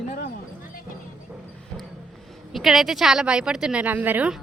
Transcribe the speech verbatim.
ఇక్కడైతే చాలా భయపడుతున్నారు అందరూ.